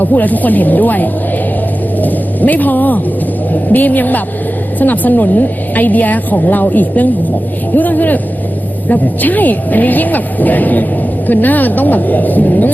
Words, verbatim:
พูดแล้วทุกคนเห็นด้วยไม่พอบีมยังแบบสนับสนุนไอเดียของเราอีกเรื่องของยุ้ยต้องคือแบบใช่อันนี้ยิ่งแบบคือหน้าต้องแบบ